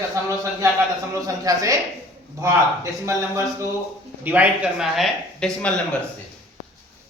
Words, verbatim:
दशमलव संख्या का दशमलव संख्या से भाग, डेसिमल नंबर्स को डिवाइड करना है डेसिमल नंबर से।